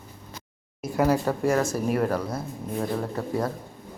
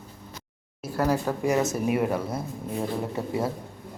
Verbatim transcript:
এখানে একটা পেয়ার আছে নিউ এডাল, হ্যাঁ নিউ এডাল একটা পেয়ার।